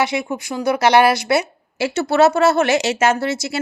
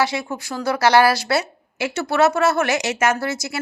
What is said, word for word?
পাশেই খুব সুন্দর কালার আসবে। একটু পোড়া পোড়া হলে এই তান্দুরি চিকেন